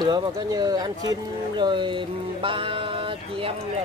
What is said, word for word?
Bữa mà cái như ăn xin rồi ba chị em là